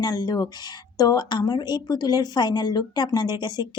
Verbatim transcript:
Final look. তো আমার এই পুতুলের ফাইনাল লুকটা আপনাদের কাছে